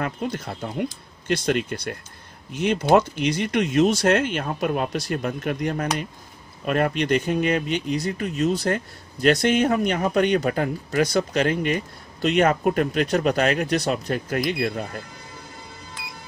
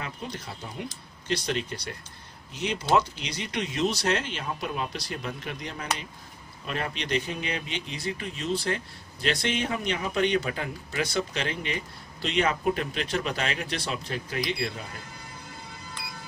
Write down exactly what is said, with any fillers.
आपको दिखाता हूँ किस तरीके से। ये बहुत इजी टू यूज़ है। यहाँ पर वापस ये बंद कर दिया मैंने और आप ये देखेंगे अब ये इजी टू यूज़ है। जैसे ही हम यहाँ पर ये बटन प्रेस अप करेंगे तो ये आपको टेम्परेचर बताएगा जिस ऑब्जेक्ट का ये गिर रहा है।